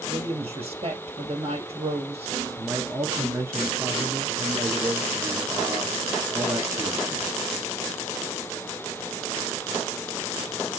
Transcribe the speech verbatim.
William's respect for the Night Rose might also mention positive and negative and uh, all that too.